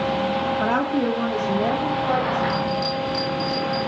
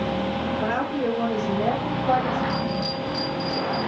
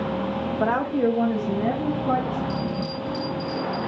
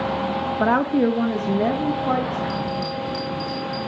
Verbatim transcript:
But out here one is never quite